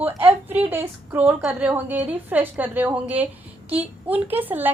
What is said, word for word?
वो every day scroll कर रहे होंगे, रिफ्रेश कर रहे होंगे कि उनके सेलेक्ट